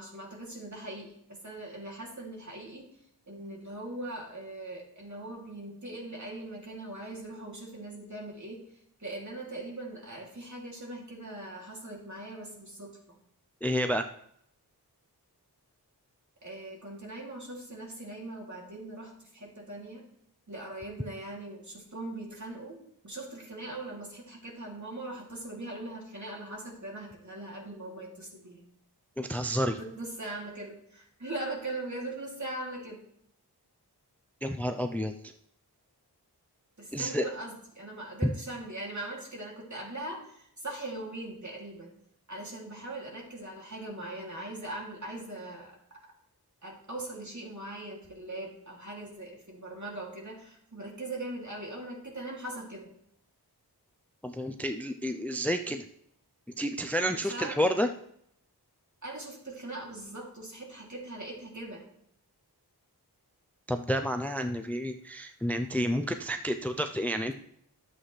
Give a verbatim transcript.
مش ما اعتقدش ان ده حقيقي، بس انا اللي حاسه ان الحقيقي ان اللي هو آه ان هو بينتقل لاي مكان هو عايز يروحه ويشوف الناس بتعمل ايه. لان انا تقريبا آه، في حاجه شبه كده حصلت معايا بس بالصدفه. ايه هي بقى؟ آه كنت نايمه وشفت نفسي نايمه، وبعدين رحت في حته تانية لقرايبنا يعني، وشفتهم بيتخانقوا، وشفت الخناقه، ولما صحيت حكيتها لماما، راح اتصلوا بيها قالوا لها الخناقه اللي حصلت ده انا حكيتها لها قبل ما هما يتصلوا بيها. بتهزري؟ فضلت نص ساعه عامله كده. لا بتكلم بجد، فضلت نص ساعه عامله كده. يا نهار ابيض. بس ده اللي ازاي؟ كان قصدي، انا ما قدرتش اعمل يعني، ما عملتش كده. انا كنت قبلها صاحيه يومين تقريبا، علشان بحاول اركز على حاجه معينه، عايزه اعمل عايزه أ- اوصل لشيء معين في اللاب او حاجه زي في البرمجه وكده، ومركزه جامد قوي. اول ما جيت انام حصل كده. طب انت ال- ازاي كده؟ انت انت فعلا مش شفت الحوار عارفه، ده؟ انا شفت الخناقه بالظبط وصحيت حكيتها لقيتها كده. طب ده معناها ان في ان انت ممكن تحكي تقدر ت- يعني